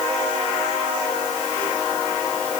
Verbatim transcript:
(no speech)